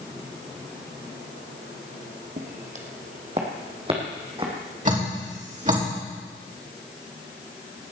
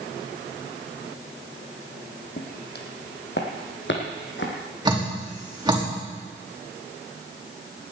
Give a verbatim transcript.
(no speech)